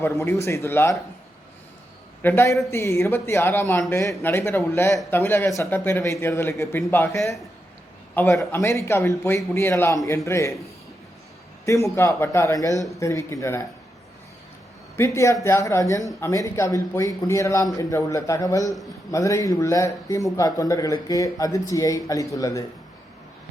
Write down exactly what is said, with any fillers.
அவர் முடிவு செய்துள்ளார். ரெண்டாயிரத்தி இருபத்தி ஆறாம் ஆண்டு நடைபெறவுள்ள தமிழக சட்டப்பேரவை தேர்தலுக்கு பின்பாக அவர் அமெரிக்காவில் போய் குடியேறலாம் என்று திமுக வட்டாரங்கள் தெரிவிக்கின்றன. பிடிஆர் தியாகராஜன் அமெரிக்காவில் போய் குடியேறலாம் என்ற உள்ள தகவல் மதுரையில் உள்ள திமுக தொண்டர்களுக்கு அதிர்ச்சியை அளித்துள்ளது.